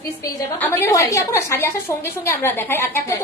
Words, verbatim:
Piece পেয়ে যাবেন। আমাদের হয় কি আপুরা শাড়ি আসার সঙ্গে সঙ্গে আমরা দেখাই, আর এত